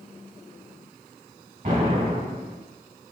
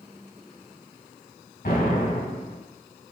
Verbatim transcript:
(no speech)